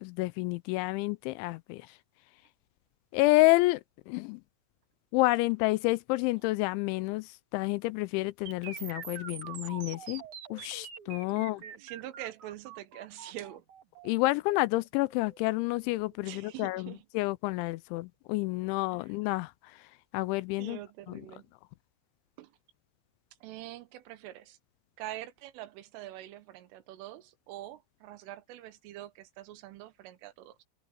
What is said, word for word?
Pues definitivamente, a ver. El cuarenta y seis por ciento, o sea, menos, la gente prefiere tenerlos en agua hirviendo, imagínese. Uy, no. Siento que después de eso te quedas ciego. Igual con las dos creo que va a quedar uno ciego, prefiero sí. quedar ciego con la del sol. Uy, no, no. Agua hirviendo. No, no, no. ¿En qué prefieres? ¿Caerte en la pista de baile frente a todos o rasgarte el vestido que estás usando frente a todos?